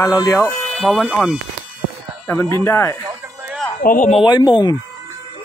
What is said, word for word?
เราเลี้ยวเพราะมันอ่อนแต่มันบินได้เพราะผมเอาไว้มง